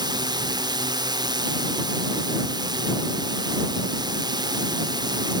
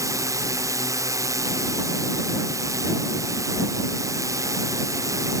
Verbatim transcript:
(no speech)